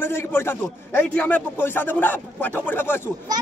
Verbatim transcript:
पढ़ा पैसा देवुना पाठ पढ़ा आसू।